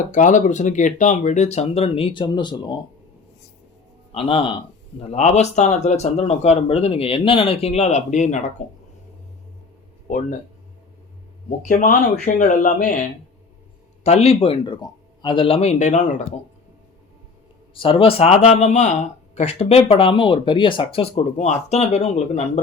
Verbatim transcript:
காலபுருஷனுக்கு எட்டாம் வீடு சந்திரன் நீச்சம்னு சொல்லுவோம். ஆனால் இந்த லாபஸ்தானத்தில் சந்திரன் உட்காரும் பொழுது நீங்கள் என்ன நினைக்கிங்களோ அது அப்படியே நடக்கும். ஒன்று, முக்கியமான விஷயங்கள் எல்லாமே தள்ளி போயின்னு இருக்கும், அது எல்லாமே இன்றைய நாள் நடக்கும். சர்வசாதாரணமாக கஷ்டப்பே படாமல் ஒரு பெரிய சக்ஸஸ் கொடுக்கும். அத்தனை பேரும் உங்களுக்கு நண்பர்